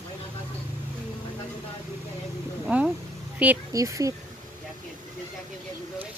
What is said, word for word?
Oh, fit, you fit.